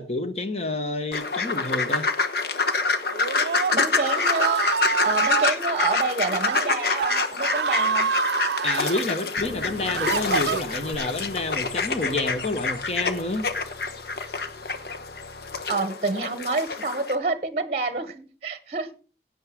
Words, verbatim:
Kiểu bánh tráng uh, trắng bình thường ta. Bánh tráng nó ờ, bánh tráng nó ở đây gọi là bánh đa, biết bánh đa không? À biết là biết là bánh đa được có nhiều cái loại như là bánh đa màu trắng, màu vàng, có loại màu cam nữa. Ờ tự nhiên ông nói xong tôi hết biết bánh đa luôn.